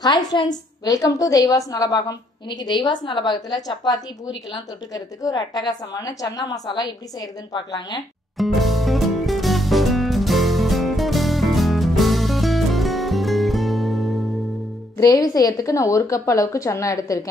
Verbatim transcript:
Hi friends, welcome to தெய்வாஸ் Nalabagam. இன்னைக்கு தெய்வாஸ் நலபாகத்தில் சப்பாத்தி பூரிக்கெல்லாம் தொட்டுக்கிறதுக்கு ஒரு அட்டகாசமான சன்னா மசாலா எப்படி செய்யறதுன்னு பார்க்கலாங்க. கிரேவி செய்யறதுக்கு நான் ஒரு கப் அளவுக்கு சன்னா எடுத்திருக்கேன்.